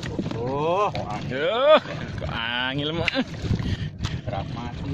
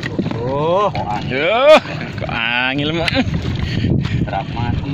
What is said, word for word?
Oh, kok angin. Kok angin lemah. Terap mati.